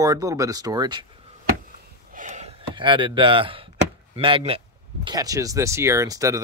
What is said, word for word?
A little bit of storage. Added uh, magnet catches this year instead of the